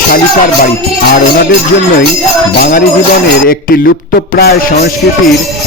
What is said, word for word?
শালিকার বাড়িতে। আর ওনাদের জন্যই বাঙালি জীবনের একটি লুপ্তপ্রায় সংস্কৃতির